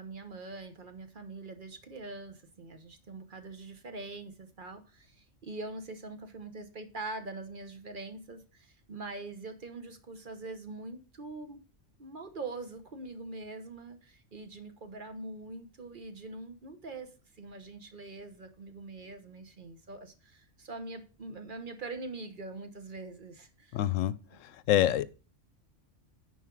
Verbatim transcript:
minha mãe, pela minha família desde criança, assim, a gente tem um bocado de diferenças e tal, e eu não sei se eu nunca fui muito respeitada nas minhas diferenças, mas eu tenho um discurso às vezes muito maldoso comigo mesma, e de me cobrar muito, e de não, não ter, assim, uma gentileza comigo mesma, enfim, sou, sou a minha, a minha pior inimiga, muitas vezes. Aham. É,